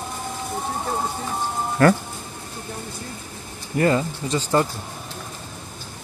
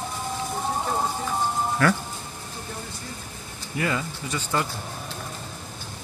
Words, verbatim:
Huh? Yeah, I just started.